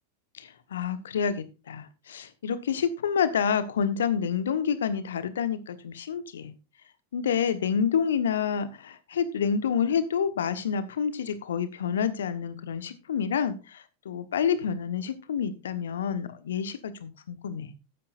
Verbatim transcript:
아, 그래야겠다. 이렇게 식품마다 권장 냉동 기간이 다르다니까 좀 신기해. 근데 냉동이나 해도 냉동을 해도 맛이나 품질이 거의 변하지 않는 그런 식품이랑 또 빨리 변하는 식품이 있다면 어 예시가 좀 궁금해.